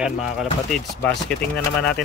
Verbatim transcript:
Ayan mga kalapatids, basketing na naman natin